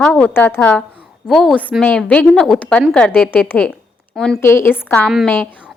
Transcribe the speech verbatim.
होता था वो उसमें विघ्न उत्पन्न कर देते थे। उनके इस काम में